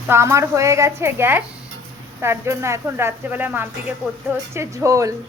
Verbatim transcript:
তো আমার হয়ে গেছে গ্যাস, তার জন্য এখন রাত্রেবেলায় মাম্পিকে করতে হচ্ছে ঝোল।